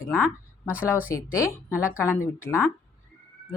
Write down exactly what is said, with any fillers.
மசாலாவை சேர்த்து நல்லா கலந்து விட்டுலாம்.